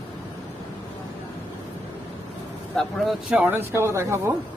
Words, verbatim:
তারপরে হচ্ছে orange colour দেখাবো।